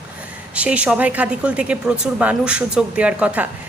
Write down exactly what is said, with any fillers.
সেই সভায় খাদিকুল থেকে প্রচুর মানুষ যোগ দেওয়ার কথা।